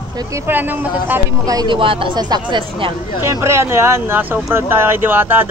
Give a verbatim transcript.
Sir Kiefer, anong masasabi mo kay Diwata sa success niya? Siyempre ano yan, nasa proud tayo kay Diwata.